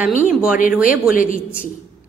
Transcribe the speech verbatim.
আমি বরের হয়ে বলে দিচ্ছি।